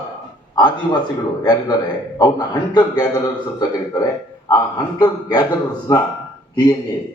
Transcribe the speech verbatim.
ಆದಿವಾಸಿಗಳು ಯಾರಿದ್ದಾರೆ ಅವ್ರನ್ನ ಹಂಟರ್ ಗ್ಯಾದರರ್ಸ್ ಅಂತ ಕರೀತಾರೆ. ಆ ಹಂಟರ್ ಗ್ಯಾದರರ್ಸ್ ನ ಡಿ ಎನ್ ಎ